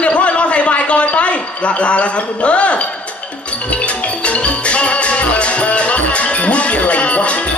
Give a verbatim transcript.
เดี๋ยวพ่อรอใส่บายก่อนไปลาลาแล้วครับคุณเออว่าอะไรวะ